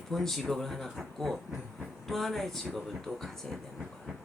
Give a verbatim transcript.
본 직업을 하나 갖고 네. 또 하나의 직업을 또 가져야 되는 거야.